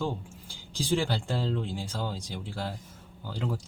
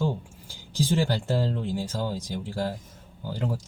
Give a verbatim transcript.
것도 기술의 발달로 인해서 이제 우리가 어, 이런 것